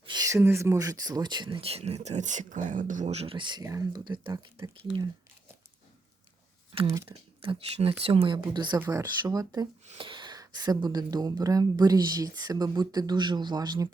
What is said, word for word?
Більше не зможуть злочини чинити. Відсікаю, одвожу росіян. Буде так і такі. Так що на цьому я буду завершувати. Все буде добре. Бережіть себе, будьте дуже уважні.